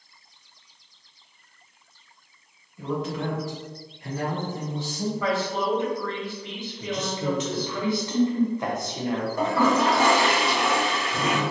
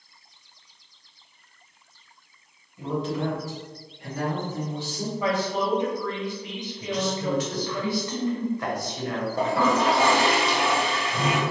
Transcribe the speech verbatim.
Look it up. And that whole thing was simple. By slow degrees, these feelings of disgust... Go to the priest and confess, you know.